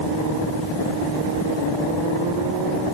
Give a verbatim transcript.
(no speech)